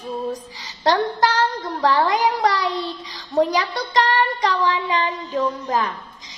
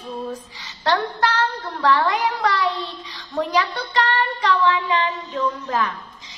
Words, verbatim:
tentang gembala yang baik menyatukan kawanan domba.